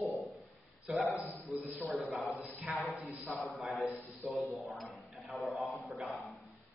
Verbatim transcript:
So that was, was the story about this casualties suffered by this disposable army and how they're often forgotten